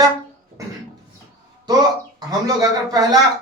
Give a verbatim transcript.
तो हम लोग अगर पहला